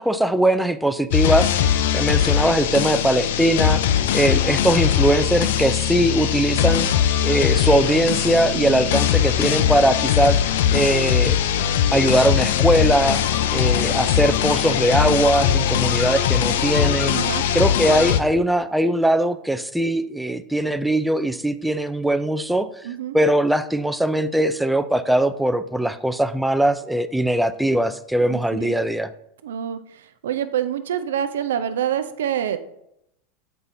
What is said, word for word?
Cosas buenas y positivas, eh, mencionabas el tema de Palestina, eh, estos influencers que sí utilizan eh, su audiencia y el alcance que tienen para quizás eh, ayudar a una escuela, eh, hacer pozos de agua en comunidades que no tienen. Creo que hay, hay, una, hay un lado que sí eh, tiene brillo y sí tiene un buen uso, uh-huh. pero lastimosamente se ve opacado por, por las cosas malas eh, y negativas que vemos al día a día. Oye, pues muchas gracias. La verdad es que